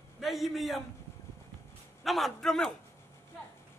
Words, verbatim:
na yi mi yam na ma dome o